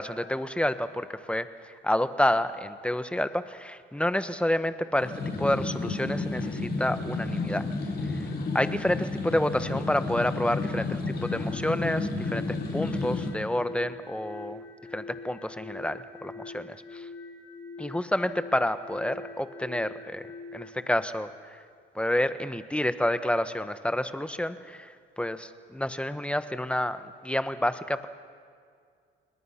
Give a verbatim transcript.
de Tegucigalpa porque fue adoptada en Tegucigalpa, no necesariamente para este tipo de resoluciones se necesita unanimidad. Hay diferentes tipos de votación para poder aprobar diferentes tipos de mociones, diferentes puntos de orden o diferentes puntos en general, o las mociones. Y justamente para poder obtener, eh, en este caso, poder emitir esta declaración o esta resolución, pues Naciones Unidas tiene una guía muy básica